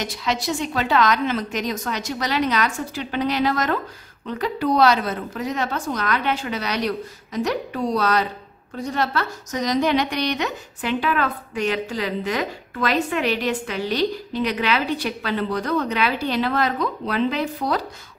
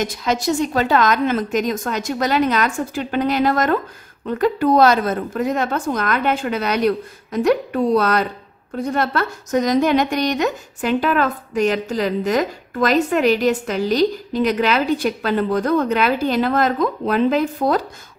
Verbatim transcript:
h h is equal to r நமக்கு தெரியும். So h க்கு பதிலாக நீங்கள் r சப்ஸ்டியூட் பண்ணுங்கள், என்ன வரும் உங்களுக்கு டூ ஆர் வரும். புரிஞ்சுதாப்பா? ஸோ உங்கள் ஆர் டேஷோட வேல்யூ வந்து டூ ஆர். புரிஞ்சுதாப்பா? ஸோ இது வந்து என்ன தெரியுது, centre of the எர்த்துலேருந்து twice the radius தள்ளி நீங்கள் கிராவிட்டி செக் பண்ணும்போது உங்கள் கிராவிட்டி என்னவாக இருக்கும், ஒன் பை ஃபோர்த்